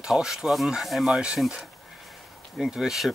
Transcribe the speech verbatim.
getauscht worden. Einmal sind irgendwelche